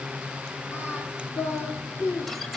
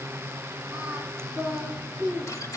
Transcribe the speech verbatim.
(no speech)